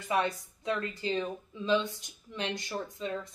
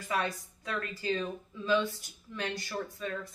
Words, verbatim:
size thirty-two. Most men's shorts that are